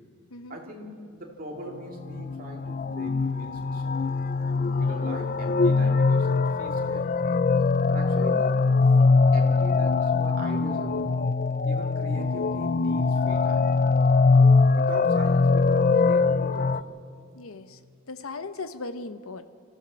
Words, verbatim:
I Mm-hmm. think the problem is we try to fill with solid. We don't like empty time because it feels scary. But actually, the empty time is where ideas are born. Even creativity needs free time. So without silence, we cannot hear new thoughts. Yes, the silence is very important.